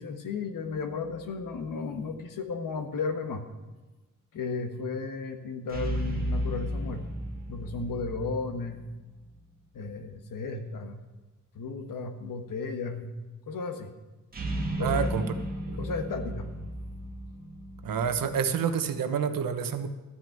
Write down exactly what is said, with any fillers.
Sí, yo- me llamó la atención, no, no, no quise como ampliarme más, que fue pintar naturaleza muerta, lo que son bodegones, eh, cestas, frutas, botellas, cosas así, Ah, cosas, compre- cosas estáticas. ah, eso, eso es lo que se llama naturaleza